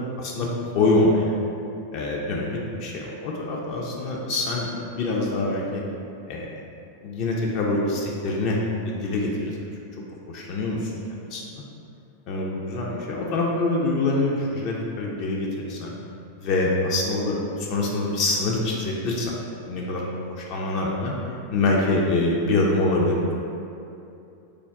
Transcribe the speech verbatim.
Aslında koymamayı, eee, dönük bir şey o. O tarafta aslında sen biraz daha belki, eee, yine tekrar böyle isteklerini, eee, dile getirirsen çünkü çok da hoşlanıyormuşsun kendisinden. Eee, bu güzel bir şey. O tarafta böyle duygularını, düşüncelerini tekrar dile getirirsen ve aslında orada sonrasında da bir sınır çizebilirsen, ne kadar hoşlanmana rağmen belki, eee, bir adım olabilir bu.